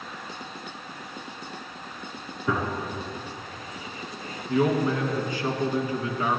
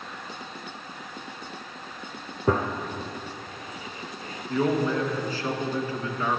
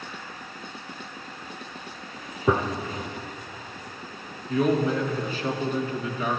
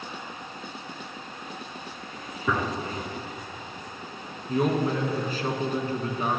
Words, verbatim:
The old man had shuffled into the dark